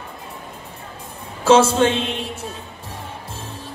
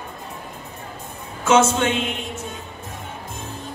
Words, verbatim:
Cosplay